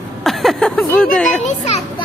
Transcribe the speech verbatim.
Bu da.